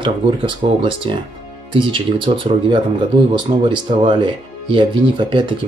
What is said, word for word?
В Горьковской области. В тысяча девятьсот сорок девятом году его снова арестовали и, обвинив опять-таки